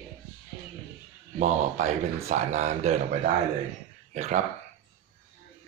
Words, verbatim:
มองออกไปเป็นสระน้ำเดินออกไปได้เลยนะครับ